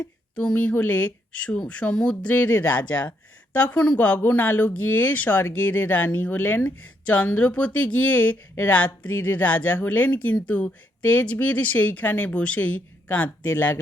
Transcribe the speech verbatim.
তুমি হলে সমুদ্রের রাজা। তখন গগন আলো গিয়ে স্বর্গের রানী হলেন, চন্দ্রপতি গিয়ে রাত্রির রাজা হলেন, কিন্তু তেজবীর সেইখানে বসেই কাঁদতে লাগলেন।